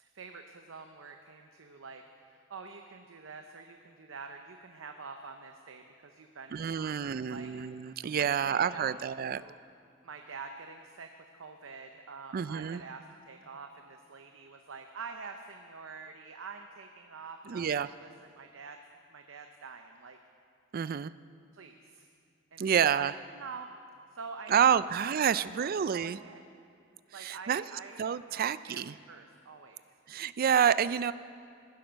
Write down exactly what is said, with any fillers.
favoritism where it came to like, "Oh, you can do this or you can do that or you can have off on this day because you've been here." Like, Mm, when it yeah, came I've heard down that. to my dad getting sick with COVID, um, I had Mhm. asked to take off and this lady was like, "I have seniority, I'm taking off." And I was like, Yeah. "Listen, my dad's my dad's dying, like" Mhm. "please." And she was like, Yeah. "No." So I ended Oh up gosh, just going really? in. Like, That I is I so put my family tacky. first, always. Yeah, and you know